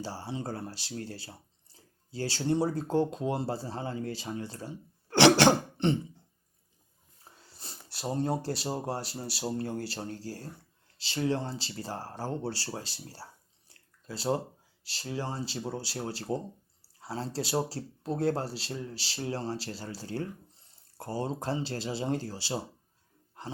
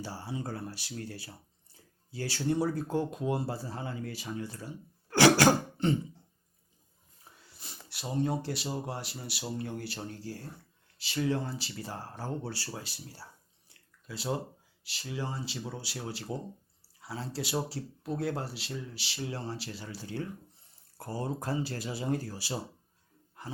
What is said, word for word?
하는 걸로 말씀이 되죠. 예수님을 믿고 구원받은 하나님의 자녀들은 성령께서 거하시는 성령의 전이기에 신령한 집이다 라고 볼 수가 있습니다. 그래서 신령한 집으로 세워지고 하나님께서 기쁘게 받으실 신령한 제사를 드릴 거룩한 제사장이 되어서